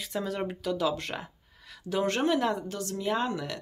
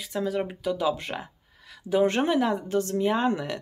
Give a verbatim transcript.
chcemy zrobić to dobrze. Dążymy na, do zmiany